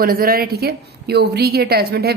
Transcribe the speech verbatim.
नजर आ रहे हैं, ठीक है। ये ओवरी की अटैचमेंट है